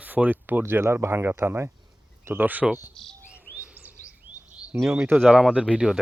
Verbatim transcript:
ফরিদপুর জেলার ভাঙ্গা থানায়। তো দর্শক, নিয়মিত যারা আমাদের ভিডিও